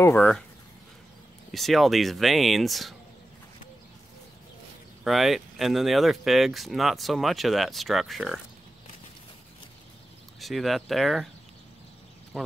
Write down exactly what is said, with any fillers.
over, you see all these veins, right? And then the other figs, not so much of that structure. See that there?